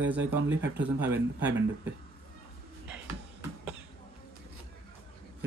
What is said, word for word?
হয়ে যায় only five thousand five hundred पे